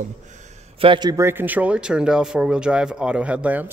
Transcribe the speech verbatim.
Factory brake controller, turned dial four-wheel drive auto headlamps.